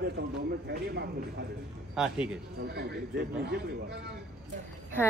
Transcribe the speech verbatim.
दो मिनट ठहरिए, मैं आपको दिखा देता हूँ। हाँ ठीक है, देख लीजिए।